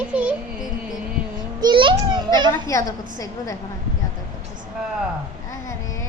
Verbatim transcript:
দেখো না কি আদর করতেছে, এগুলো দেখো না কি আদর করতেছে। আরে